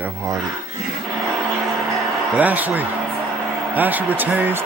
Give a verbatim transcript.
Jeff Hardy. But Ashley, Ashley retains.